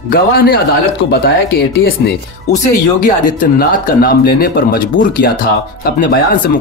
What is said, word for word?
गवाह ने अदालत को बताया कि एटीएस ने उसे योगी आदित्यनाथ का नाम लेने पर मजबूर किया था। अपने बयान से